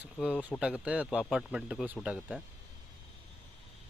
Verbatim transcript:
Suit ಆಗುತ್ತೆ ಅಥವಾ ಅಪಾರ್ಟ್ಮೆಂಟ್ಗೂ suit ಆಗುತ್ತೆ.